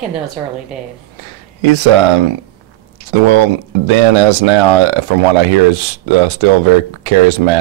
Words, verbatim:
in those early days? He's, um, well, then as now, from what I hear, is uh, still very charismatic.